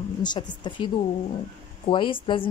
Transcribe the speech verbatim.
مش هتستفيدوا كويس. لازم